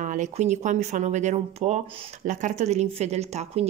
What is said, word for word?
Quindi qua mi fanno vedere un po' la carta dell'infedeltà, quindi